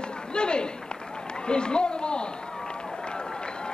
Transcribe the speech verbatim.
living. He's Lord of all.